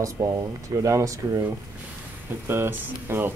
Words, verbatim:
ball to go down a screw, hit this, and it'll